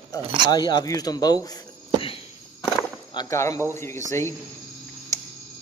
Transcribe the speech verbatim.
Um, I, I've used them both. I got them both, you can see.